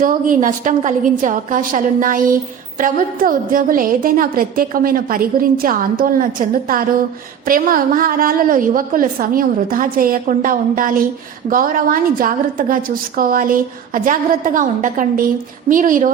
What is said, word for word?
ఉద్యోగి నష్టం కలిగించే అవకాశాలున్నాయి. ప్రభుత్వ ఉద్యోగులు ఏదైనా ప్రత్యేకమైన పని గురించి ఆందోళన చెందుతారు. ప్రేమ వ్యవహారాలలో యువకులు సమయం వృధా చేయకుండా ఉండాలి. గౌరవాన్ని జాగ్రత్తగా చూసుకోవాలి. అజాగ్రత్తగా ఉండకండి. మీరు ఈరోజు